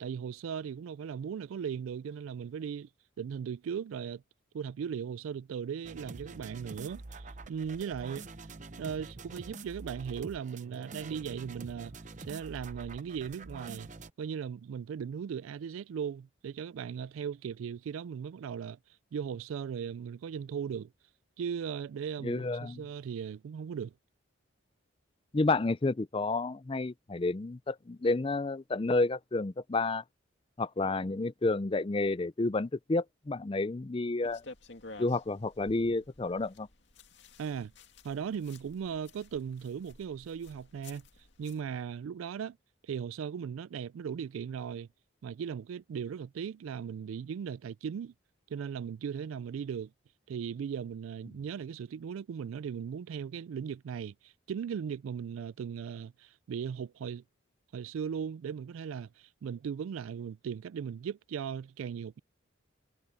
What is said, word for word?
tại vì hồ sơ thì cũng đâu phải là muốn là có liền được, cho nên là mình phải đi định hình từ trước rồi thu thập dữ liệu hồ sơ từ từ để làm cho các bạn nữa. Ừ, với lại uh, cũng phải giúp cho các bạn hiểu là mình uh, đang đi dạy thì mình uh, sẽ làm uh, những cái gì ở nước ngoài, coi như là mình phải định hướng từ A tới Z luôn để cho các bạn uh, theo kịp, thì khi đó mình mới bắt đầu là vô hồ sơ rồi mình có doanh thu được, chứ uh, để uh, như, mình hồ sơ thì uh, cũng không có được. Như bạn ngày xưa thì có hay phải đến tận đến uh, tận nơi các trường cấp ba hoặc là những cái trường dạy nghề để tư vấn trực tiếp bạn ấy đi uh, du học hoặc, hoặc là đi xuất khẩu lao động không? À, hồi đó thì mình cũng uh, có từng thử một cái hồ sơ du học nè, nhưng mà lúc đó đó thì hồ sơ của mình nó đẹp, nó đủ điều kiện rồi, mà chỉ là một cái điều rất là tiếc là mình bị vấn đề tài chính, cho nên là mình chưa thể nào mà đi được. Thì bây giờ mình uh, nhớ lại cái sự tiếc nuối đó của mình đó, thì mình muốn theo cái lĩnh vực này, chính cái lĩnh vực mà mình uh, từng uh, bị hụt hồi hồi xưa luôn, để mình có thể là mình tư vấn lại và mình tìm cách để mình giúp cho càng nhiều